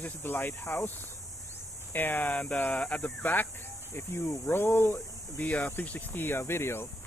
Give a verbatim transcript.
This is the lighthouse, and uh, at the back, if you roll the uh, three sixty uh, video,